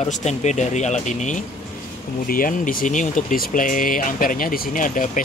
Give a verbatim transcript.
harus standby dari alat ini. Kemudian di sini untuk display ampernya di sini ada P